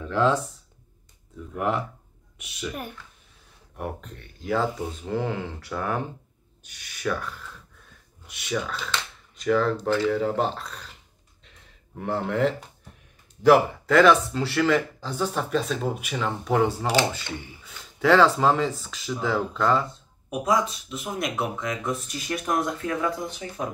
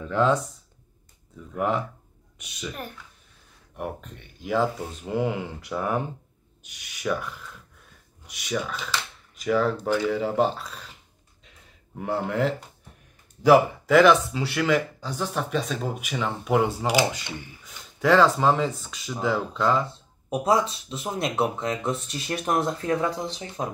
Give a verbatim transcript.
Raz, dwa, trzy. Ok, ja to złączam. Ciach, ciach, ciach, bajera, bach. Mamy. Dobra, teraz musimy... A zostaw piasek, bo się nam poroznosi. Teraz mamy skrzydełka. O, patrz, dosłownie jak gąbka. Jak go ściśniesz, to on za chwilę wraca do swojej formy.